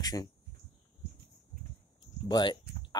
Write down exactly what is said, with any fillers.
But